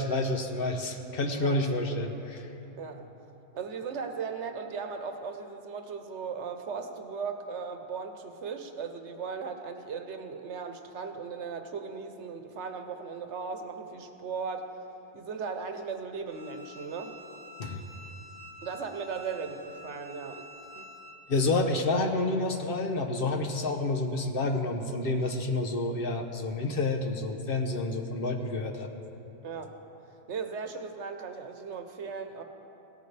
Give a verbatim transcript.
Ich weiß, was du meinst. Kann ich mir auch nicht vorstellen. Ja. Also die sind halt sehr nett und die haben halt oft auch dieses Motto so uh, forced to work, uh, born to fish. Also die wollen halt eigentlich ihr Leben mehr am Strand und in der Natur genießen und die fahren am Wochenende raus, machen viel Sport. Die sind halt eigentlich mehr so Lebemenschen, ne? Und das hat mir da sehr, sehr gut gefallen, ja. Ja, so habe ich war halt noch nie in Australien, aber so habe ich das auch immer so ein bisschen wahrgenommen von dem, was ich immer so, ja, so im Internet und so im Fernsehen und so von Leuten gehört habe. Ja, nee, sehr schönes Land, kann ich eigentlich nur empfehlen.